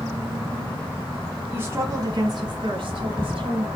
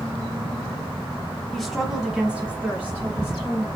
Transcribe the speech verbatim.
He struggled against his thirst till his tongue